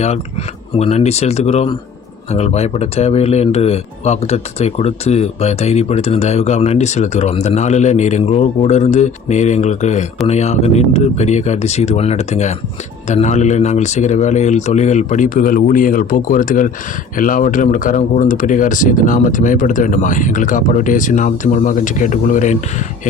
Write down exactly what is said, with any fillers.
உங்கள் நன்றி செலுத்துகிறோம். நாங்கள் பயப்பட தேவையில்லை என்று வாக்குத்தத்தத்தை கொடுத்து தைரியப்படுத்தின தயவுக்காக நன்றி செலுத்துகிறோம். இந்த நாளில் நீர் எங்களோடு கூட இருந்து நீர் எங்களுக்கு துணையாக நின்று பெரிய காரியத்தை செய்து வழிநடத்துங்க. இந்த நாளில் நாங்கள் செய்கிற வேலைகள், தொழில்கள், படிப்புகள், ஊழியங்கள், போக்குவரத்துகள் எல்லாவற்றிலும் நம்முடைய கரம் கூர்ந்து பெரிய காரியம் செய்து நாமத்தை மேம்படுத்த வேண்டுமா? எங்களுக்கு காப்பாடுவிட்டு இயேசு நாமத்தின் மூலமாக கேட்டுக்கொள்கிறேன்.